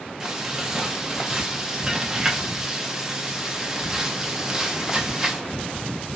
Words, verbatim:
(no speech)